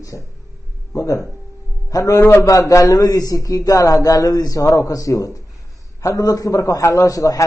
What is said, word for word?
ma garan hadhow in walba gaalnimadiisii kii gaal aha gaalnimadiisii hore kasii watay hadhow dadkii marka waxaa loo sheega